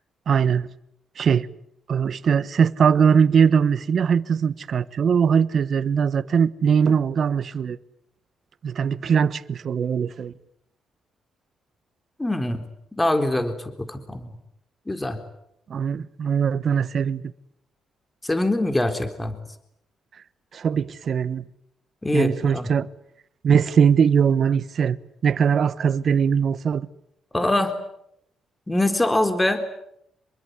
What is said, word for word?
Aynen. Şey, e, işte ses dalgalarının geri dönmesiyle haritasını çıkartıyorlar. O harita üzerinden zaten neyin ne olduğu anlaşılıyor. Zaten bir plan çıkmış oluyor, öyle söyleyeyim. Hmm, daha güzel oturdu kafam. Güzel. An- Anladığına sevindim. Sevindin mi gerçekten? Tabii ki sevindim. Yani İyi. sonuçta mesleğinde iyi olmanı isterim. Ne kadar az kazı deneyimin olsa da. Aa, nesi az be?